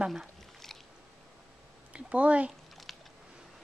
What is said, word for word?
Mama. Good boy.